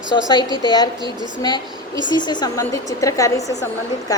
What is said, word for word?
society तैयार की जिसमें इसी से संबंधित चित्रकारी से संबंधित